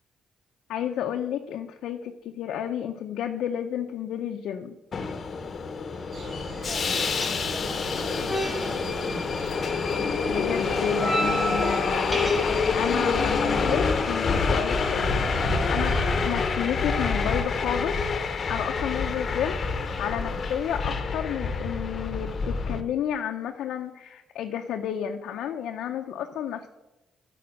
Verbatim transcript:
عايزة اقولك انت فايتك كتير قوي، انت بجد لازم تنزلي الجيم. بجد يعني انا بحس انا نفسيتي في الموبايل خالص. انا اصلا بنزل الجيم على نفسية اكتر من اني بتتكلمي عن مثلا جسديا، تمام؟ يعني انا نازله اصلا نفسيا